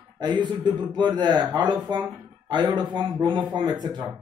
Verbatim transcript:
uh, used to prepare the holoform, iodoform, bromoform, et cetera.